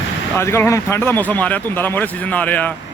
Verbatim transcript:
ਅੱਜ ਕੱਲ੍ਹ ਹੁਣ ਠੰਡ ਦਾ ਮੌਸਮ ਆ ਰਿਹਾ, ਧੁੰਦਾਂ ਦਾ ਮੋਰੇ ਸੀਜ਼ਨ ਆ ਰਿਹਾ,